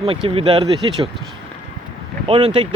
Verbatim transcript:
yapmak gibi bir derdi hiç yoktur. Onun tek